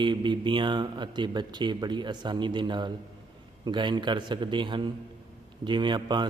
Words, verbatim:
ਬੀਬੀਆਂ ਅਤੇ ਬੱਚੇ ਬੜੀ ਆਸਾਨੀ ਦੇ ਨਾਲ ਗਾਇਨ ਕਰ ਸਕਦੇ ਹਨ। ਜਿਵੇਂ ਆਪਾਂ